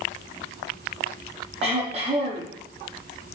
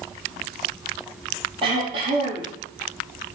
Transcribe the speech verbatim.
(no speech)